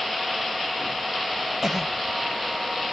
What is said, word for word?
(no speech)